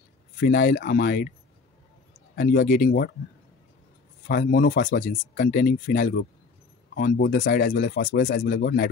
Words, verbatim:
phenylamide, and you are getting what? Monophosphagens containing phenyl group on both the side, as well as phosphorus as well as what? Nitrogen.